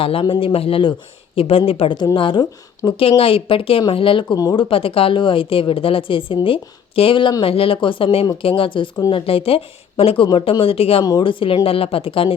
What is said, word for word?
చాలామంది మహిళలు ఇబ్బంది పడుతున్నారు. ముఖ్యంగా ఇప్పటికే మహిళలకు మూడు పథకాలు అయితే విడుదల చేసింది. కేవలం మహిళల కోసమే ముఖ్యంగా చూసుకున్నట్లయితే మనకు మొట్టమొదటిగా మూడు సిలిండర్ల పథకాన్ని